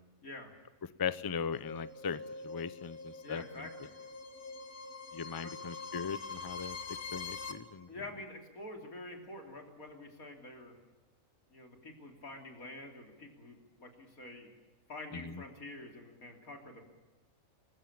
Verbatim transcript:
Yeah. professional in, like, certain situations and Yeah, stuff, and exactly. just your mind becomes curious on how to fix certain issues and Yeah, I and mean, explorers are very important, whether whether we say they're, you know, the people who find new lands or the people who, like you say, find new Mhm. frontiers and and conquer them.